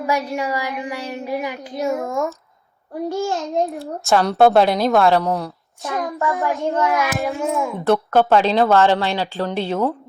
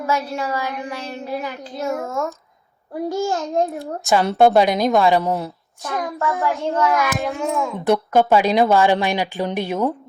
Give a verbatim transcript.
బడిన వారమై ఉండినట్లు ఉండి ఎన్నడు చంపబడని వారము చంపబడిన వారము దుఃఖపడిన వారమైనట్లుండి